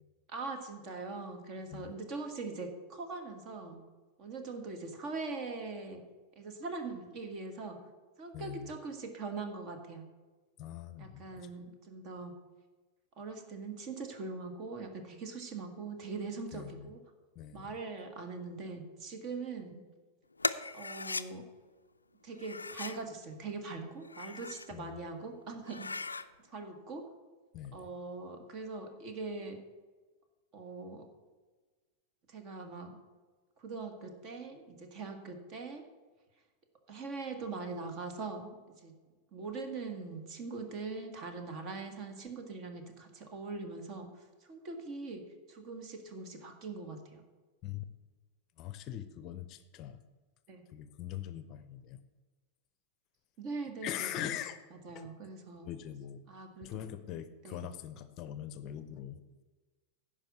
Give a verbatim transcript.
아 진짜요? 그래서 근데 조금씩 이제 커가면서 어느 정도 이제 사회에서 살아남기 위해서 성격이 네. 조금씩 변한 것 같아요. 아, 맞아. 약간 좀 더 어렸을 때는 진짜 조용하고 약간 되게 소심하고 되게 네. 내성적이고 네. 말을 안 했는데 지금은 어 되게 밝아졌어요. 되게 밝고 말도 진짜 많이 하고 잘 웃고 네. 네. 어 그래서 이게 어 제가 막 고등학교 때 이제 대학교 때 해외에도 많이 나가서 이제 모르는 친구들, 다른 나라에 사는 친구들이랑 이제 같이 어울리면서 성격이 조금씩 조금씩 바뀐 것 같아요. 음, 아, 확실히 그거는 진짜 네. 되게 긍정적인 방향이네요. 네네네네. 맞아요. 그래서, 이제 뭐 아, 그래도, 초등학교 때 네. 교환학생 갔다 오면서 외국으로